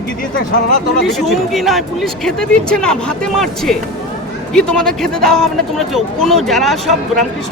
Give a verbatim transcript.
Police হুমকি নয়, police খেতে দিচ্ছে না, ভাতে মারছে। কি তোমাদের খেতে দেওয়া হবে না? তোমরা কোনো যারা সব রামকৃষ্ণ